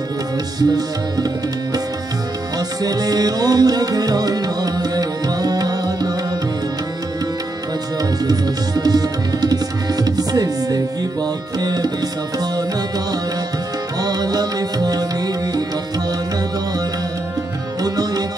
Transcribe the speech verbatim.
حاصل عمر گران ماه من و جای زندگی با که بی صفا ندارد، عالم فانی وفا ندارد. اونایی